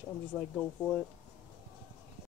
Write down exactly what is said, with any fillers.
I'm just like, go for it.